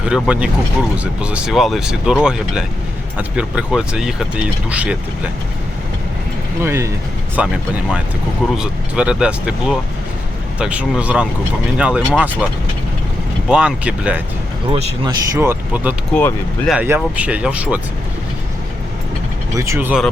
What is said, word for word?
Гребані кукурузи, позасівали всі дороги, блядь, а тепер приходиться їхати і душити, блядь. Ну і самі розумієте, кукуруза тверде стебло. Так що ми зранку поміняли масло, банки, блядь, гроші на счет, податкові, бля, я взагалі, я в шоці. Лечу зараз